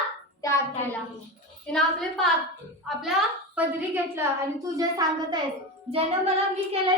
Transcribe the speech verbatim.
त्याग केला. तिने आपले पाप आपल्या पदरी घेतलं आणि तू जे सांगत आहेस ज्यानं मला मी केलं